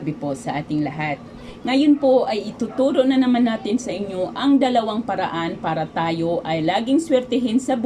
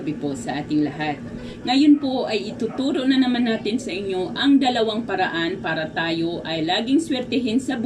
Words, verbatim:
Sabi po sa ating lahat. Ngayon po ay ituturo na naman natin sa inyo ang dalawang paraan para tayo ay laging swertehin sa buhay.